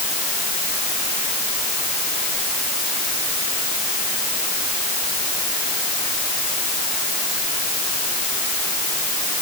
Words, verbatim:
(no speech)